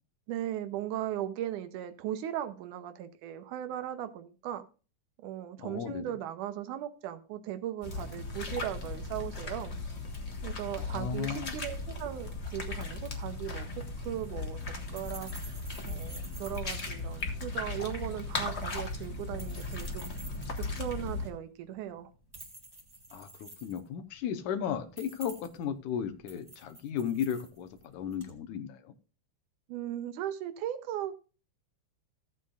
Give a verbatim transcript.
네. 뭔가 여기에는 이제 도시락 문화가 되게 활발하다 보니까 어 어 점심도 네네. 나가서 사 먹지 않고 대부분 다들 도시락을 싸 오세요. 그래서 자기 아. 식기를 항상 들고 다니고 자기 뭐 포크 뭐 젓가락 뭐 여러 가지 이런 수저 이런 거는 다 자기가 들고 다니는 게 되게 좀 보편화되어 있기도 해요. 아 그렇군요. 그럼 혹시 설마 테이크아웃 같은 것도 이렇게 자기 용기를 갖고 와서 받아오는 경우도 있나요? 음 사실 테이크아웃